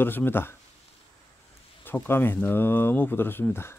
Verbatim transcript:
부드럽습니다. 촉감이 너무 부드럽습니다.